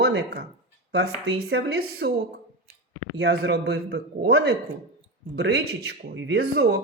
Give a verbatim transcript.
коника пастися в лісок. Я зробив би конику бричечку й візок.